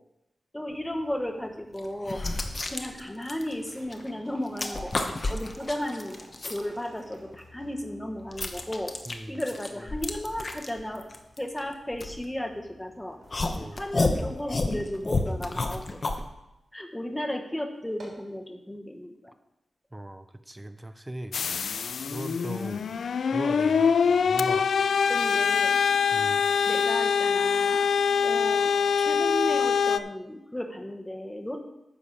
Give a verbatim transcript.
또 이런 거를 가지고 그냥 가만히 있으면 그냥 넘어가는 거고, 어디 부당한 교를 받았어도 가만히 있으면 넘어가는 거고, 이거를 가지고 한 일만 하잖아. 회사 앞에 시위하듯이 가서 하면 조금 그래도 뭔가가 나오고. 우리나라 기업들이 보면 좀 그런 게 있는 거야. 어, 그치. 근데 확실히 그건 또 그거가 내가 있잖아, 어, 최근에 어떤 그걸 봤는데 롯